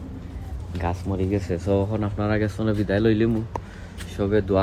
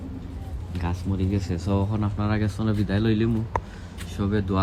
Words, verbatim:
গাছ মরি গেছে। সো এখন আপনারা গেছে বিদায় লইলিমু, সবে দোয়া